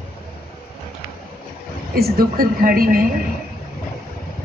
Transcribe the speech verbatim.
इस दुखद घड़ी में